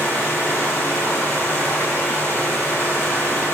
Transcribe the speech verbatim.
(no speech)